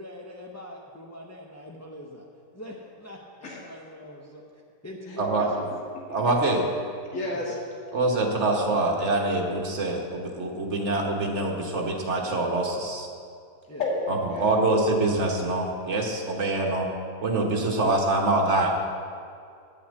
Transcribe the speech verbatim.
Amake. Yes. What's the transfer? Yani would say ubinya ubinya ubi so bit much or losses. Yeah. All those business no. Yes, obey no. When you be so as I'm out guy.